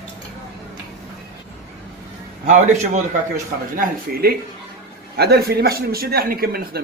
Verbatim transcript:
ها ولي تشوفوا دوكا كيفاش خرجناه الفيلي. هذا الفيلي ماشي ماشي اللي حنا كنخدم